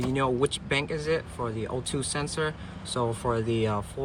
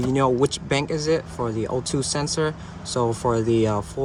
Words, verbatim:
You know which bank is it for the O two sensor. So for the uh,